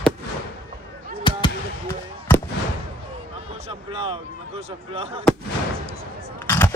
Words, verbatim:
Ma gauche en plat, ma gauche en plat.